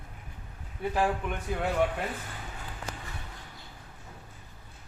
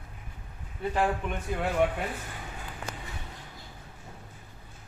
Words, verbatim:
This type of policy where what friends